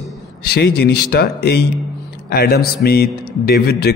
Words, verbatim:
সেই জিনিসটা এই অ্যাডাম স্মিথ, ডেভিড